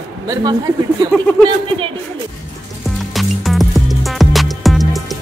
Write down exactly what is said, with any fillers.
मेरे पास है। मैं अपने डैडी को ले